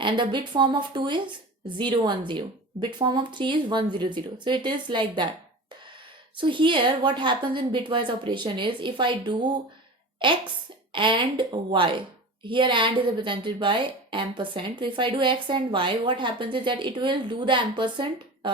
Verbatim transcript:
and the bit form of two is zero one zero. Bit form of three is one zero zero. So it is like that. So here what happens in bitwise operation is, if I do x and y, here and is represented by ampersand. So if I do x and y, what happens is that it will do the ampersand